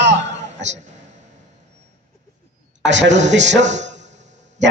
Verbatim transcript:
আসেন। আসার উদ্দেশ্য